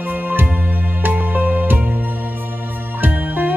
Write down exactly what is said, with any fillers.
(no speech)